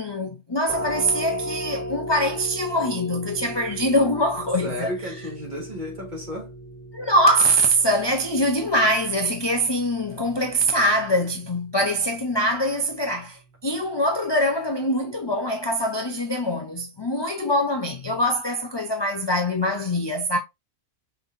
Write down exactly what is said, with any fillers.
Nossa, parecia que um parente tinha morrido, que eu tinha perdido alguma coisa. Sério que atingiu desse jeito a pessoa? Nossa, me atingiu demais. Eu fiquei assim, complexada. Tipo, parecia que nada ia superar. E um outro dorama também muito bom é Caçadores de Demônios. Muito bom também. Eu gosto dessa coisa mais vibe magia, sabe?